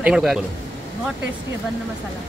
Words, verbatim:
बहुत टेस्टी है बन मसाला।